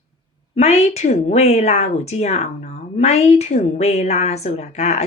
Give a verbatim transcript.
ไม่ถึงเวลาကိုကြည့်ရအောင်เนาะไม่ถึงเวลาဆိုတာက